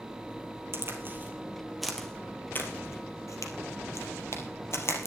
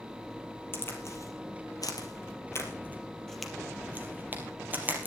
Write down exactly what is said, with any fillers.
(no speech)